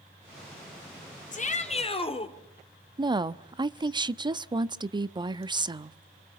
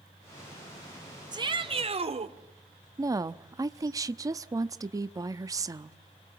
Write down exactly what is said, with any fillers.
Damn you! No, I think she just wants to be by herself.